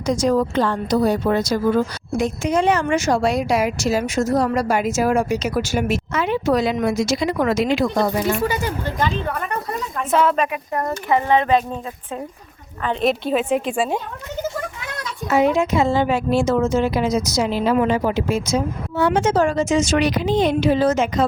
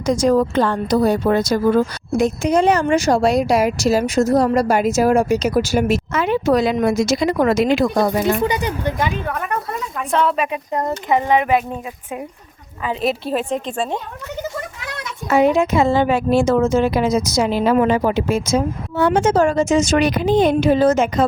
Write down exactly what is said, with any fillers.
যে ও ক্লান্ত হয়ে পড়েছে পুরো। দেখতে গেলে আমরা সবাই টায়ার্ড ছিলাম, শুধু আমরা বাড়ি যাওয়ার অপেক্ষা করছিলাম। আরে পৈলান মন্দির যেখানে কোনোদিনই ঢোকা হবে না। সব এক একটা খেলনার ব্যাগ নিয়ে যাচ্ছে, আর এর কি হয়েছে কি জানে। আর এরা খেলনার ব্যাগ নিয়ে দৌড়ে দৌড়ে কেন যাচ্ছে জানি না, মনে হয় পটি পেয়েছে। আমাদের বড় গাছের স্টোরি এখানেই এন্ড হলো। দেখা